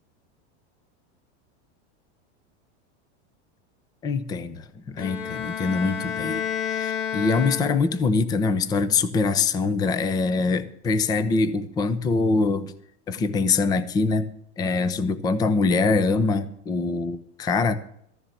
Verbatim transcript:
Eu entendo, eu entendo, entendo muito bem. E é uma história muito bonita, né? Uma história de superação. gra- é, percebe o quanto. Eu fiquei pensando aqui, né? É, sobre o quanto a mulher ama o cara.